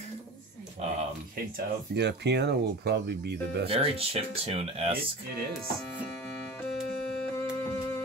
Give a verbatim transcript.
Um, Can't tell. Yeah, piano will probably be the best. Very chiptune-esque. It, it is.